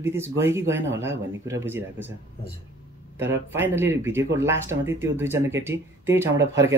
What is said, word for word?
विदेश गयो कि गएन होला भन्ने कुरा बुझिरहेको छ। हजुर, तर फाइनली भिडियोको लास्टमा चाहिँ त्यो दुईजना केटी त्यही ठाउँबाट फर्केर